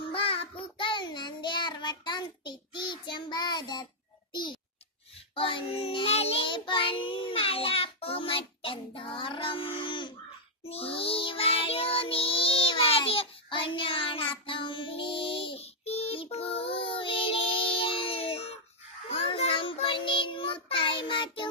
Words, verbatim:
പൂക്കൾ നന്ദ്യാർ വട്ടം തെറ്റി ചെമ്പരത്തി പൊന്നലെ പൊന്മല പൂമറ്റം തോറും നീ വരൂ നീ വരൂ പൊന്നോണത്തുമ്പി ഈ പൂവിളിൽ മുഖം പൊന്നിൻ മുത്തായി മാറ്റും.